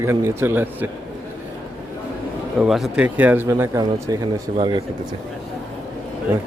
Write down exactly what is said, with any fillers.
এখানে নিয়ে চলে আসছে, ও বাসা থেকে খেয়ে আসবে না, কারণ হচ্ছে এখানে এসে বার্গার খেতে চায়।